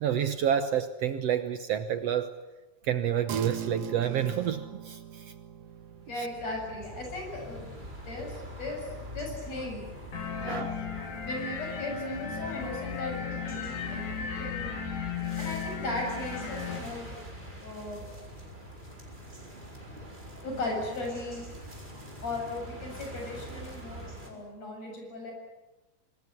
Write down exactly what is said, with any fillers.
No, we used to ask such things like which Santa Claus can never give us like gun and all. Yeah, exactly. I think uh, this this this thing, uh, when we were kids, we were so innocent that we believed anything, and I think that makes us, you know, uh, so culturally, or we can say traditionally more uh, knowledgeable and